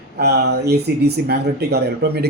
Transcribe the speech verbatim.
A C, D C, magnetic or electromagnetic